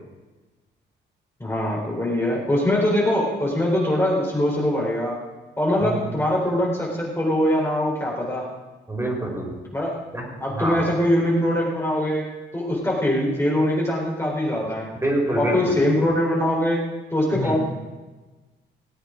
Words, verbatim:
हाँ तो वही है उसमें, तो देखो उसमें तो थोड़ा स्लो स्लो बढ़ेगा। और मतलब तुम्हारा प्रोडक्ट सक्सेसफुल हो या ना हो क्या पता। बिल्कुल मतलब अब तुम ऐसे हाँ कोई यूनिक प्रोडक्ट बनाओगे तो उसका फेल फेल होने के चांसेस काफी ज्यादा हैं। बिल्कुल और कोई बिल्कुल। सेम प्रोडक्ट बनाओगे तो उसके हम्म